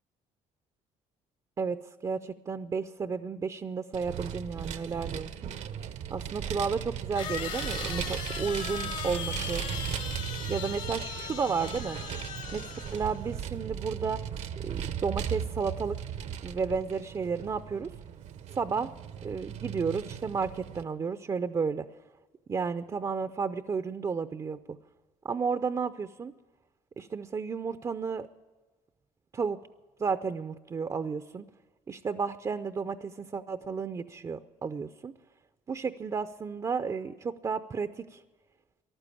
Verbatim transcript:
Evet, gerçekten beş sebebin beşini de sayabildin yani helal olsun. Aslında kulağa da çok güzel geliyor değil mi? Mesela işte uygun olması ya da mesela şu da var değil mi? Mesela biz şimdi burada e, domates, salatalık ve benzeri şeyleri ne yapıyoruz? Sabah e, gidiyoruz işte marketten alıyoruz şöyle böyle. Yani tamamen fabrika ürünü de olabiliyor bu. Ama orada ne yapıyorsun? İşte mesela yumurtanı tavuk zaten yumurtluyor alıyorsun. İşte bahçende domatesin salatalığın yetişiyor alıyorsun. Bu şekilde aslında e, çok daha pratik